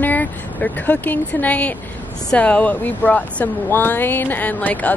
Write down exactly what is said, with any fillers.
They're cooking tonight, so we brought some wine and like other